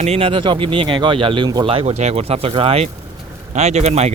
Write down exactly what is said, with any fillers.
อันนี้นะถ้าชอบคลิปนี้ยังไงก็อย่าลืมกดไลค์กดแชร์กด ซับสไครบ์ ให้เจอกันใหม่